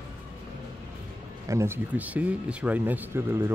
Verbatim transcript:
And as you can see, it's right next to the little